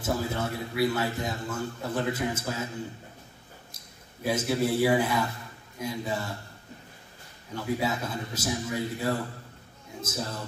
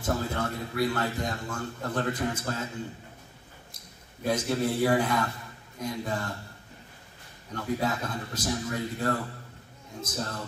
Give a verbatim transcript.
Tell me that I'll get a green light to have a, lung, a liver transplant, and you guys give me a year and a half, and uh, and I'll be back one hundred percent ready to go. And so